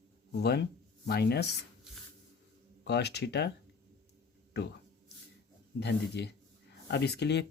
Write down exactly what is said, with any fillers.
One minus cos theta two. ध्यान दीजिए, अब इसके लिए